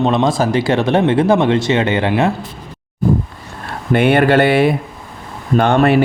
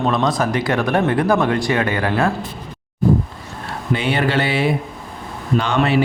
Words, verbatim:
மூலமாக சந்திக்கிறதுல மிகுந்த மகிழ்ச்சி அடைகிறேங்க. நேயர்களே, நாம்